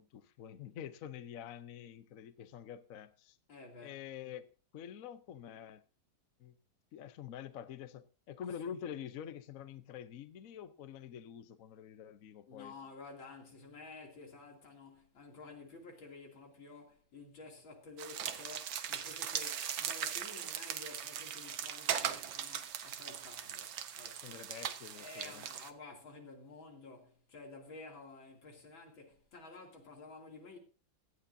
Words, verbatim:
tuffo indietro negli anni, incredibili, penso anche a te. Eh beh. E quello come sono belle partite, è come le vedi in televisione che sembrano incredibili o rimani deluso quando le vedi dal vivo poi? No, guarda, anzi, secondo me ti esaltano ancora di più perché vedi proprio il gesto atletico, nel senso che dalle fine non è di essere sempre di fronte a fare il Sono delle bestie, è una roba fuori dal mondo, cioè davvero è impressionante. Tra l'altro parlavamo di me